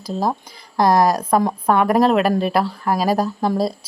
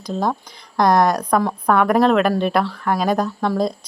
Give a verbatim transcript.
പറ്റുന്ന സാധനങ്ങൾ ഇവിടെ ഉണ്ട് കേട്ടോ. അങ്ങനെ ഇതാ നമ്മൾ